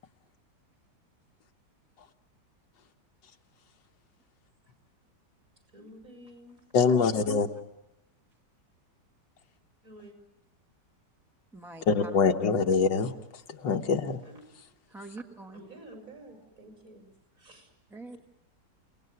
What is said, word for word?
Ten Mike, Doing how well, are and you? Doing good. How are you doing? Good, good. Thank you. Great.